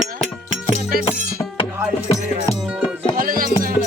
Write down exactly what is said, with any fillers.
ভালো জাম না